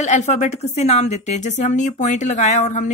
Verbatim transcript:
Alphabet से नाम देते हैं। जैसे हमने ये पॉइंट लगाया और हमने